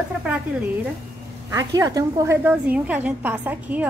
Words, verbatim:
Outra prateleira. Aqui, ó, tem um corredorzinho que a gente passa aqui, ó.